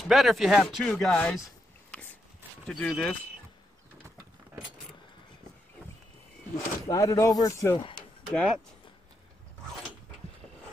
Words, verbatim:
better if you have two guys to do this. Just slide it over to that.